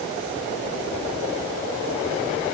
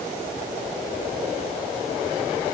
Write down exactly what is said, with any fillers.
(no speech)